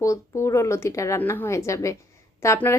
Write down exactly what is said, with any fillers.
পুরো লতিটা রান্না হয়ে যাবে। তো আপনারা